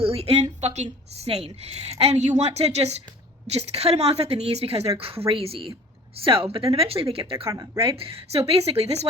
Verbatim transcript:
in fucking sane. And you want to just, just cut them off at the knees because they're crazy. So, but then eventually they get their karma, right? So basically, this is what